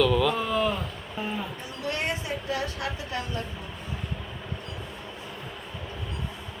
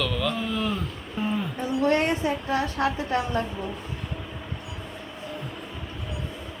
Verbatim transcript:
বাবা হয়ে গেছে একটা সারতে টাইম লাগবে